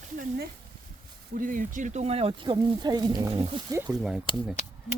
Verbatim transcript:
큰일 났네. 우리가 일주일 동안에 어떻게 없는 사이에 이렇게 컸지? 불이 많이 컸네.